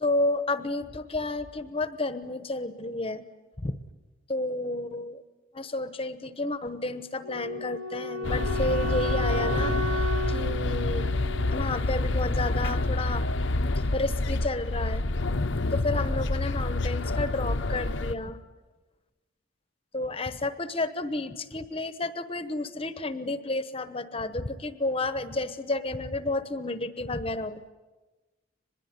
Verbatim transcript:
तो अभी तो क्या है कि बहुत गर्मी चल रही है, तो मैं सोच रही थी कि माउंटेन्स का प्लान करते हैं, बट फिर यही आया ना कि वहाँ पे अभी बहुत ज़्यादा थोड़ा रिस्की चल रहा है, तो फिर हम लोगों ने माउंटेन्स का ड्रॉप कर दिया। तो ऐसा कुछ या तो बीच की प्लेस है तो कोई दूसरी ठंडी प्लेस आप बता दो, क्योंकि गोवा वे- जैसी जगह में भी बहुत ह्यूमिडिटी वगैरह होगी।